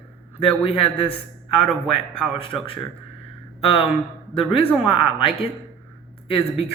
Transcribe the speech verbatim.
that we have this out of whack power structure. Um, the reason why I like it is because